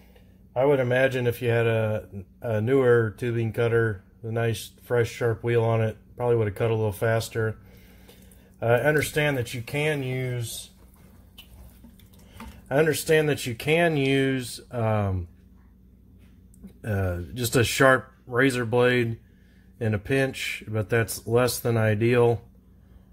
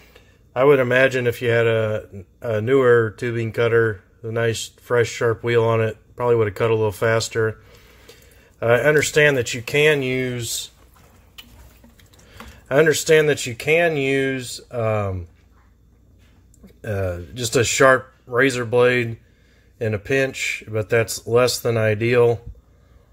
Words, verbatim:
I would imagine if you had a, a newer tubing cutter, a nice fresh sharp wheel on it, probably would have cut a little faster. I understand that you can use I understand that you can use um, uh, just a sharp razor blade in a pinch, but that's less than ideal.